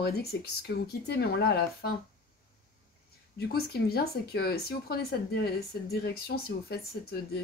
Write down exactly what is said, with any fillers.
On aurait dit que c'est ce que vous quittez, mais on l'a à la fin. Du coup, ce qui me vient, c'est que si vous prenez cette, cette direction, si vous faites cette